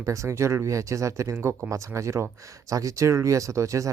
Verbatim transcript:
백성죄를 위해 제사를 드리는 것과 마찬가지로 자기 죄를 위해서도 제사를